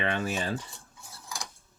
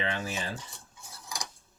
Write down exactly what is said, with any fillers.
on the end.